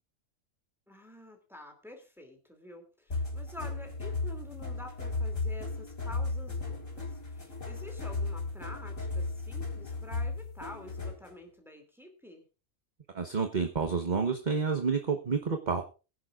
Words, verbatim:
Ah, tá, perfeito, viu? Mas olha, e quando não dá para fazer essas pausas longas? Existe alguma prática simples para evitar o esgotamento da equipe? Ah, se não tem pausas longas, tem as micro, micropau-